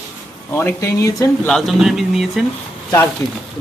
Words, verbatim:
অনেকটাই নিয়েছেন, লাল চন্দনের বীজ নিয়েছেন চার কেজি।